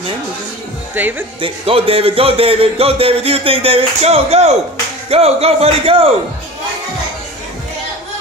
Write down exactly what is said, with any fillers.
David? Da go, David. Go, David. Go, David. Do your thing, David. Go, go. Go, go, buddy. Go.